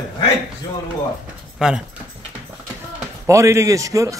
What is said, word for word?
Hayt, jon bor. Mana. Boriligga shukr,